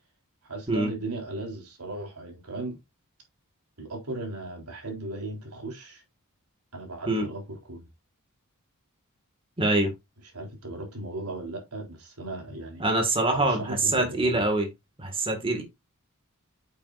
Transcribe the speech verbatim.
حاسس ان هو امم. هيديني ألذ الصراحه يعني. كمان الابر انا بحب بقى إيه، انت تخش، انا بعدي امم. الابر كله. ايوه. مش عارف انت جربت الموضوع ده ولا لا، بس انا يعني انا الصراحه ارشح لك ان انت بحسها تقيله تجربه. قوي، بحسها تقيل.